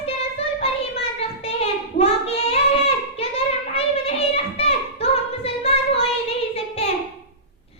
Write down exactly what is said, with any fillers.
रसूल पर ईमान रखते हैं। वाक़या यह है कि अगर हम इल्म नहीं रखते तो हम मुसलमान हो ही नहीं सकते।